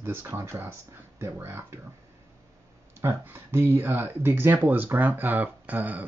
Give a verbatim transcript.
this contrast that we're after. All right. The uh, the example is ground, uh, uh,